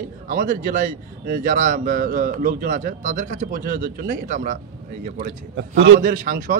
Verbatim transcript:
আমাদের জেলায় যারা লোকজন আছে তাদের কাছে পৌঁছে দেওয়ার জন্য এটা আমরা ইয়ে করেছি। আমাদের সাংসদ